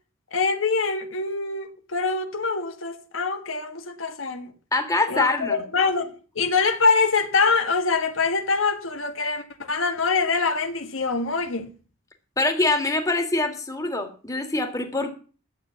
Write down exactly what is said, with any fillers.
Eh, bien, mm, pero tú me gustas. Ah, ok, vamos a casarnos. A La casarnos. hermana. Y no le parece tan, o sea, le parece tan absurdo que la hermana no le dé la bendición, oye. Pero que a mí me parecía absurdo. Yo decía, pero ¿y por